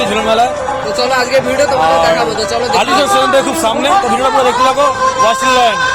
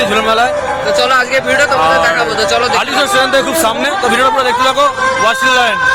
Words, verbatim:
মেলায়। তো চলো আজকে ভিডিও তোমাদের দেখাবো, তো চলো খুব সামনে, তো ভিডিওটা পুরো দেখতে থাকো। Watching line.